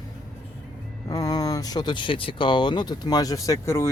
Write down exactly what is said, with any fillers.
Що тут ще цікаво? Ну тут майже все керує